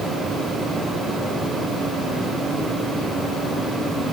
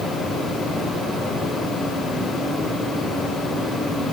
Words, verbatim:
(no speech)